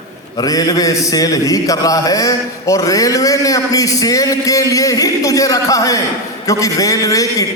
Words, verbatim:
railway cell ही कर रहा है और रेलवे ने अपनी सेल के लिए ही तुझे रखा है, क्योंकि रेलवे की